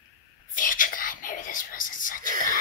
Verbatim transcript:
Future guy, maybe this wasn't such a good